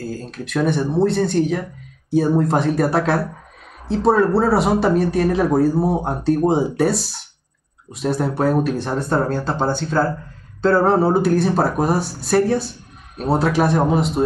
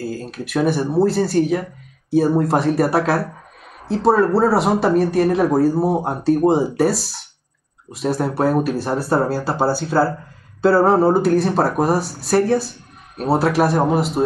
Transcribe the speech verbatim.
eh, inscripciones es muy sencilla y es muy fácil de atacar. Y por alguna razón también tiene el algoritmo antiguo de D E S. Ustedes también pueden utilizar esta herramienta para cifrar, pero no, no lo utilicen para cosas serias. En otra clase vamos a estudiar